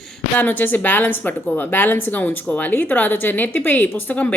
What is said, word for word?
దాన్ని వచ్చేసి బ్యాలెన్స్ పట్టుకోవాలి, బ్యాలెన్స్గా ఉంచుకోవాలి. తర్వాత వచ్చేసి నెత్తిపై పుస్తకం